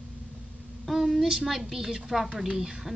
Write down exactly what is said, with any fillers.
Um, this might be his property. I'm